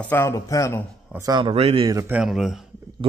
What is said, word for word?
I found a panel, I found a radiator panel to